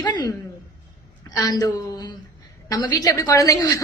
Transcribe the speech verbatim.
even அந்த நம்ம வீட்டுல எப்படி குழந்தைங்க